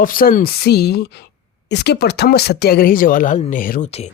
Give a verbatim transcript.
Option C, इसके प्रथम सत्याग्रही जवाहरलाल नेहरू थे।